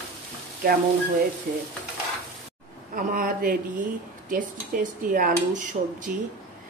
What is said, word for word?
কেমন হয়েছে। আমার রেডি টেস্টি টেস্টি আলুর সবজি।